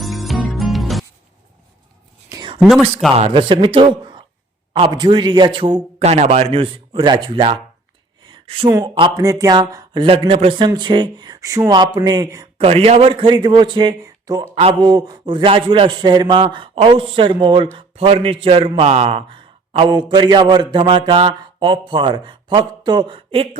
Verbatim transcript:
નમસ્કાર દર્શક મિત્રો, આપ જોઈ રહ્યા છો કાના બાર ન્યૂઝ રાજુલા. શું આપને ત્યાં લગ્ન પ્રસંગ છે? શું આપને કરિયાવર ખરીદવો છે? તો આવો રાજુલા શહેરમાં અવસર મોલ ફર્નિચરમાં. આવો કરિયાવર ધમાકા ઓફર ફક્ત એક